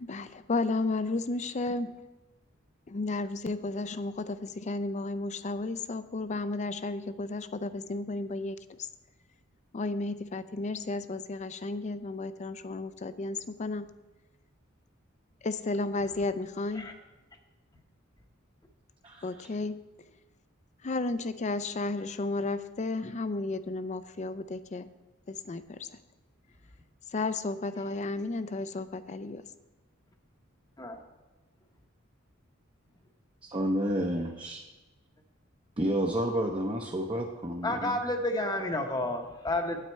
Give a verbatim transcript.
بله بالا من روز میشه. در روزی گذشت شما خداحافظی کردیم با آقای مجتبی ایساپور و اما در شبی که گذشت خداحافظی میکنیم با یک دوست، آقای مهدی فتحی. مرسی از بازی قشنگت. من با احترام شما رو مفت آدینس میکنم. استعلام وضعیت میخواین؟ اوکی. هر آنچه که از شهر شما رفته همون یه دونه مافیا بوده که اسنایپر زده. سر صحبت آقای امین، انتهای صحبت علی یاسین. سالش بیازار بعد من صحبت کنم. من قبلت بگم امین آقا، قبلت